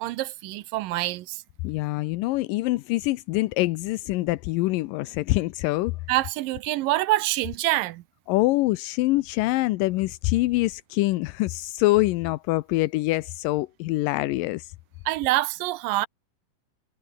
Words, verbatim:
on the field for miles. Yeah, you know, even physics didn't exist in that universe, I think so. Absolutely. And what about Shinchan? Oh, Shin Chan, the mischievous king. So inappropriate, yes, so hilarious. I laughed so hard.